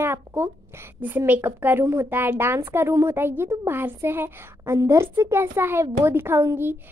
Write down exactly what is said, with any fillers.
आपको, जैसे मेकअप का रूम होता है, डांस का रूम होता है, ये तो बाहर से है, अंदर से कैसा है वो दिखाऊंगी।